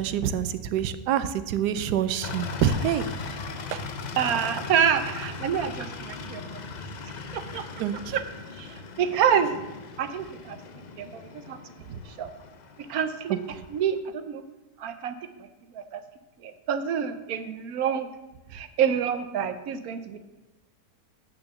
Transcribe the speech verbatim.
Relationships and situation. Ah, situationship. Hey, Uh, let me adjust my earbuds. okay. Because I think we can sleep here, but we just have to keep it short. We can sleep. Okay. Me, I don't know. I can take my pillow. I can sleep here because this is a long, a long time. This is going to be